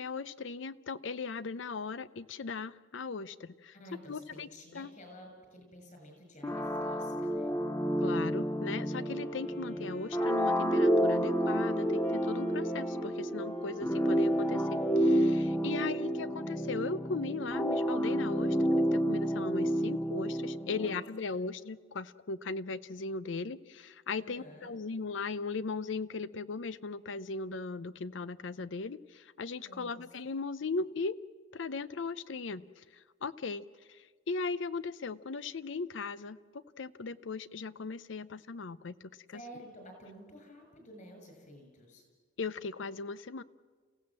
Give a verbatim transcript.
a ostrinha, então ele abre na hora e te dá a ostra. Ah, Só que então você você tem que tinha estar aquela aquele pensamento de: "Ai, é fresca, né". Claro, né, só que ele tem que manter a ostra numa temperatura adequada, tem que ter todo um processo, porque senão coisas assim podem acontecer. E aí, o que aconteceu? Eu comi lá, me esbaldei na ostra, devo ter comido, sei lá, umas cinco ostras, ele abre a Nossa. ostra com a f com o canivetezinho dele, aí tem um Aham. salzinho lá e um limãozinho que ele pegou mesmo no pezinho do do quintal da casa dele, a gente coloca Nossa. aquele limãozinho e pra dentro a ostrinha. Ok. E aí, o que aconteceu? Quando eu cheguei em casa, pouco tempo depois, já comecei a passar mal com a intoxicação. Sério? Então bateu muito rápido, né, os efeitos. Eu fiquei quase uma semana.